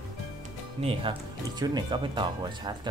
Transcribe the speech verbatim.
นี่ครับอีกชุดหนึ่งก็ไปต่อหัวชาร์จ